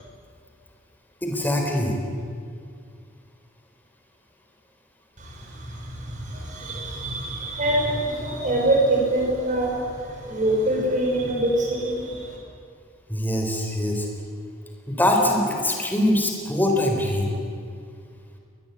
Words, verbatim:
Exactly. Have you ever taken a local train in a big city? Yes, yes. That's an extreme sport, I believe.